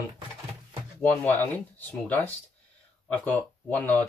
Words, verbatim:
One white onion, small diced. I've got one large